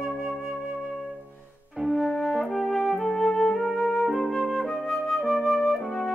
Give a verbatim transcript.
(no speech)